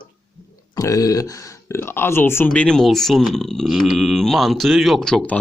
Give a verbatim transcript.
Ee, az olsun benim olsun e, mantığı yok çok fazla.